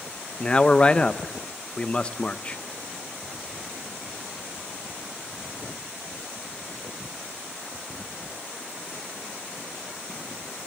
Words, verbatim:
Now we're right up. We must march.